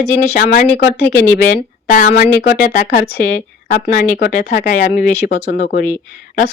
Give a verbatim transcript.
জিনিস আমার নিকট থেকে নিবেন তা আমার নিকটে থাকার চেয়ে আপনার নিকটে থাকাই আমি বেশি পছন্দ করি।